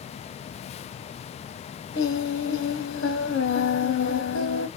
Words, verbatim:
(no speech)